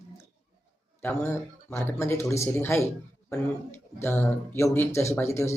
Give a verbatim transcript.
त्यामुळं मार्केटमध्ये थोडी सेलिंग आहे, पण एवढी जशी पाहिजे तशी